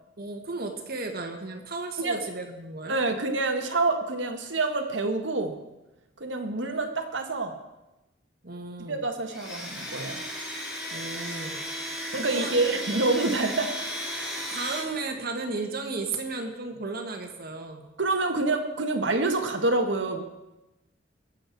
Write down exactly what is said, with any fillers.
어, 그럼 어떻게 가요? 그냥 타월 쓰고 그냥, 집에 가는 거예요? 네, 그냥 샤워, 그냥 수영을 배우고, 그냥 물만 닦아서 집에 어, 가서 샤워하는 거예요. 어. 그러니까 이게 너무 달라. 다음에 다른 일정이 있으면 좀 곤란하겠어요. 그러면 그냥, 그냥 말려서 가더라고요.